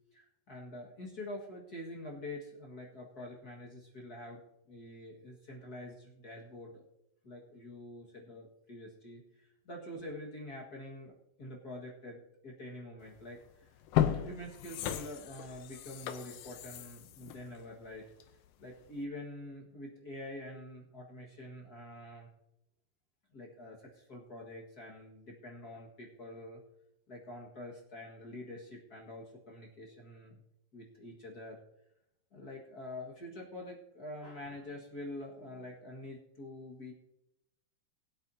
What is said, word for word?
And uh, instead of uh, chasing updates, uh, like uh, project managers will have a centralized dashboard, like you said uh, previously, that shows everything happening in the project at, at any moment. Like human skills will uh, become more important than ever, right? Like even with AI and automation, uh, like uh, successful projects and depend on people, like on trust and leadership and also communication with each other. Like uh, future project uh, managers will uh, like uh, need to be